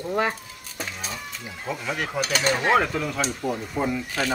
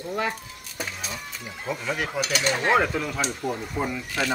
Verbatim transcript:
ว่าอย่างพวกผมไม่ได้พอใจเลยโอ้เดี๋ยวตัวนึงทอดอีกปวดอีกคนใส่